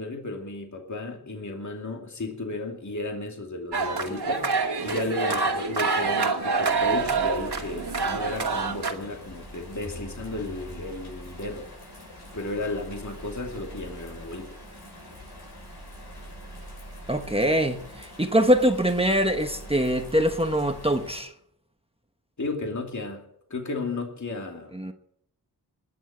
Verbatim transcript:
Pero mi papá y mi hermano sí tuvieron y eran esos de los de la bolita. Y ya le dieron que no era como un botón, era como que deslizando el, el dedo. Pero era la misma cosa, solo que ya no era una bolita. Ok. ¿Y cuál fue tu primer este, teléfono touch? Digo que el Nokia. Creo que era un Nokia. Mm.